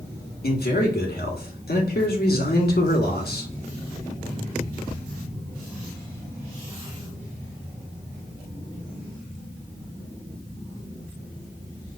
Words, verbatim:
in very good health, and appears resigned to her loss.